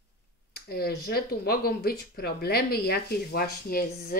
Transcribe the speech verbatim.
że tu mogą być problemy jakieś właśnie z